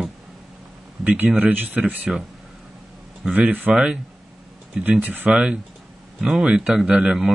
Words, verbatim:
begin register и все. Verify, identify, ну и так далее.